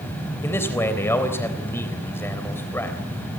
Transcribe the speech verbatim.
In this way, they always have the meat of these animals fresh.